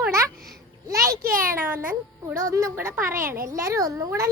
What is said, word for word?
കൂടെ ലൈക്ക് ചെയ്യണമെന്നും കൂടെ ഒന്നും കൂടെ പറയണം. എല്ലാവരും ഒന്നും കൂടെ